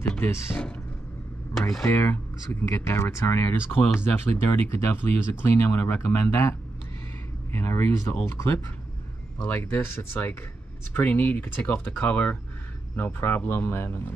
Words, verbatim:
to this right there, so we can get that return air. This coil is definitely dirty, could definitely use a cleaning. I'm going to recommend that. And I reused the old clip, but like this, it's like, it's pretty neat. You could take off the cover, no problem. And